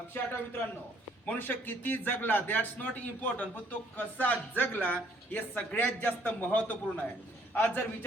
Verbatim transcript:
लक्षात ठेवा मित्रांनो, मनुष्य किती जगला दॅट्स नॉट इम्पॉर्टंट, पण तो कसा जगला हे सगळ्यात जास्त महत्त्वपूर्ण आहे. आज जर विचार